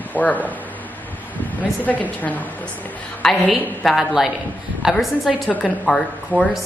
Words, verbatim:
horrible. Let me see if I can turn that this way. I hate bad lighting. Ever since I took an art course